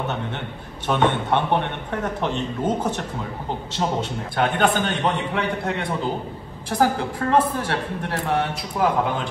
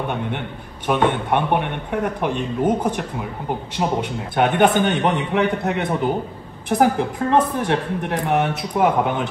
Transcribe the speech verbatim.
한다면은 저는 다음번에는 프레데터 이 로우 컷 제품을 한번 신어보고 싶네요. 자, 아디다스는 이번 인플라이트 팩에서도 최상급 플러스 제품들에만 축구화 가방을